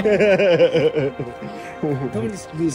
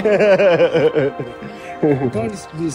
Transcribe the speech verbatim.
Don't be